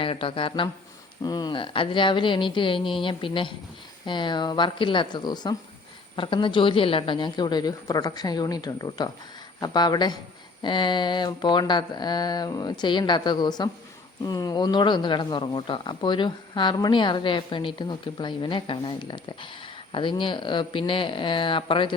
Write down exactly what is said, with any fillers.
കേട്ടോ. കാരണം അതിരാവിലെ എണീറ്റ് കഴിഞ്ഞ് കഴിഞ്ഞാൽ പിന്നെ വർക്കില്ലാത്ത ദിവസം, വർക്കുന്ന ജോലിയല്ല കേട്ടോ, ഞങ്ങൾക്ക് ഇവിടെ ഒരു പ്രൊഡക്ഷൻ യൂണിറ്റ് ഉണ്ട് കേട്ടോ. അപ്പോൾ അവിടെ പോകണ്ടാത്ത ചെയ്യണ്ടാത്ത ദിവസം ഒന്നുകൂടെ ഒന്ന് കിടന്നുറങ്ങും കേട്ടോ. അപ്പോൾ ഒരു ആറുമണി ആറര ആയപ്പോൾ എണീറ്റ് നോക്കിയപ്പോഴാണ് ഇവനെ കാണാനില്ലാത്ത. അതിന് പിന്നെ അപ്പുറത്തെ